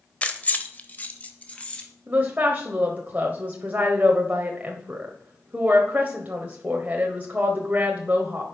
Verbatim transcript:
The most fashionable of the clubs was presided over by an emperor, who wore a crescent on his forehead and was called the Grand Mohawk.